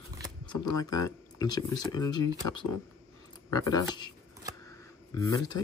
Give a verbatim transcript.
something like that. Ancient Booster Energy Capsule. Rapidash. Meditate.